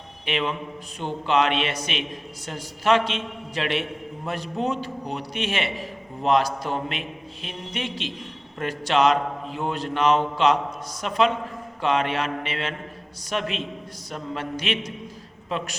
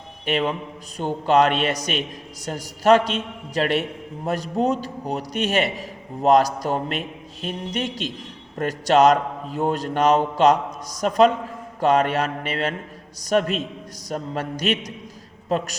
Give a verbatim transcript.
एवं सुकार्य से संस्था की जड़ें मजबूत होती है। वास्तव में हिंदी की प्रचार योजनाओं का सफल कार्यान्वयन सभी संबंधित पक्षों